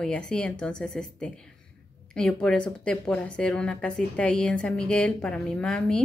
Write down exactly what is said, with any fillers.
y así. Entonces este yo por eso opté por hacer una casita ahí en San Miguel para mi mami.